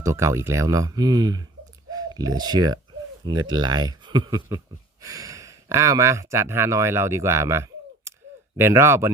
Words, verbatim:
ตัวเก่าอีกแล้วเนาะเหลือเชื่อเงิดไหล อ้าวมาจัดฮานอยเราดีกว่ามาเด่นรอบวัน